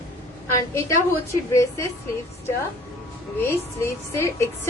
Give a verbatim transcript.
আর এটা হচ্ছে ড্রেসের স্লিভসটা, এই স্লিভসের